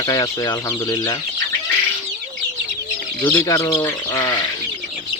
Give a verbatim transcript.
টাকায় আছে আলহামদুলিল্লাহ। যদি কারো